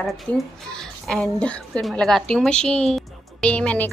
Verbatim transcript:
रखती हूँ एंड फिर मैं लगाती हूँ मशीन। ये मैंने